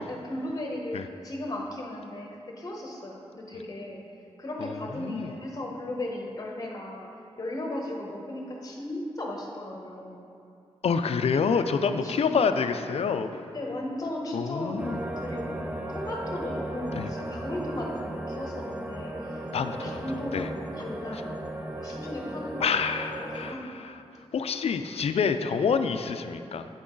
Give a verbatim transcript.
네, 블루베리를 네. 지금 안 키우는데 그때 키웠었어요. 근데 음. 되게 그렇게 어. 다듬이를 해서 블루베리 열매가 열려가지고 먹으니까 진짜 맛있더라고요. 어, 그래요? 저도 한번 키워봐야 되겠어요. 네, 완전 오. 추천해요. 그리고 토마토도 네. 진짜 방울토마토 키웠었는데 방울토마토. 네. 당도가 달라요. 시중에 파는 거랑 아, 다르게. 혹시 집에 정원이 있으십니까?